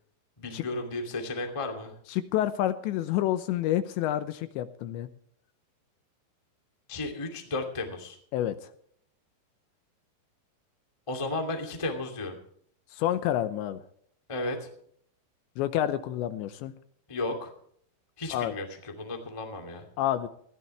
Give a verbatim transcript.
Şık, Bilmiyorum diye bir seçenek var mı? şıklar farklıydı, zor olsun diye hepsini ardışık yaptım ya. iki, üç, dört Temmuz. Evet. O zaman ben iki Temmuz diyorum. Son karar mı abi? Evet. Joker de kullanmıyorsun. Yok. Hiç Abi, bilmiyorum çünkü. Bunu da kullanmam ya. abi